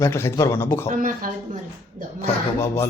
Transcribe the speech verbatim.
একলা খাইতে পারবা না বুখাও খাও খাও বাবা